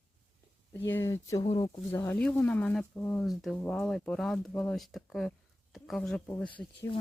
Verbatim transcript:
Цього року взагалі вона мене здивувала і порадувала. Ось така, така вже по висоті.